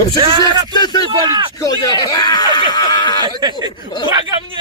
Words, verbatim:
Przecież ja chcę walić konia! Błagam, nie!